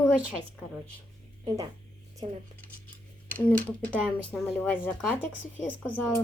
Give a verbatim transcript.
Друга часть, коротше. Да, це ми, ми попитаємось намалювати закатик, Софія сказала.